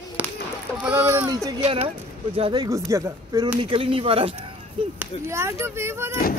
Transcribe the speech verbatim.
तो पता मैंने नीचे किया ना, वो ज्यादा ही घुस गया था, फिर वो निकल ही नहीं पा रहा था।